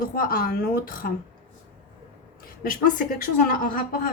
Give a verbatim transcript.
droit à un autre. Mais je pense que c'est quelque chose en, en rapport